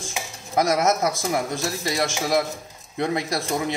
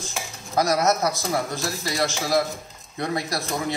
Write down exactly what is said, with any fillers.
Hani rahat taksınlar. Özellikle yaşlılar görmekte sorun